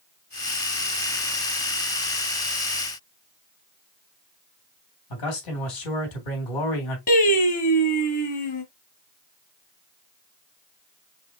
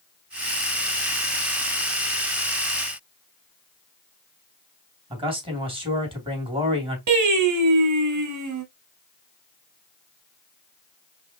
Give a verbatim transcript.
Augustine was sure to bring glory on